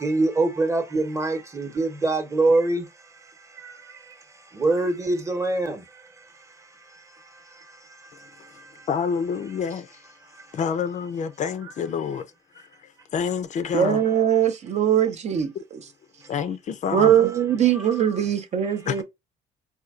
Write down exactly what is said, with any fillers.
Can you open up your mics and give God glory? Worthy is the Lamb. Hallelujah. Hallelujah. Thank you, Lord. Thank you, God. Yes, Lord Jesus. Thank you, Father. Worthy, worthy.